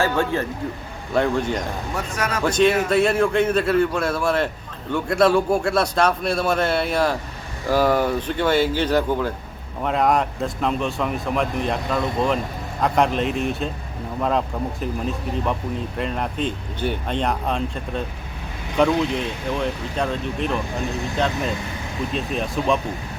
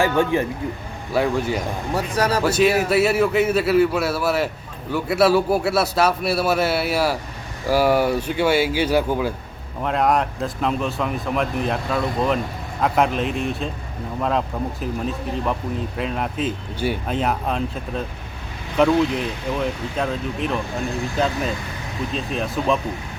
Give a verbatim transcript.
ભજીયા બીજું લાઈવ ભજીયા. પછી એની તૈયારીઓ કઈ રીતે કરવી પડે તમારે? કેટલા લોકો કેટલા સ્ટાફને તમારે અહીંયા શું કહેવાય એંગેજ રાખવો પડે? અમારે આ દશનામ ગોસ્વામી સમાજનું યાત્રાળુ ભવન આકાર લઈ રહ્યું છે અને અમારા પ્રમુખ શ્રી મનીષગીરી બાપુની પ્રેરણાથી જે અહીંયા આ અન્નક્ષેત્ર કરવું જોઈએ એવો એક વિચાર રજૂ કર્યો અને એ વિચારને પૂજ્ય શ્રી અસુ બાપુ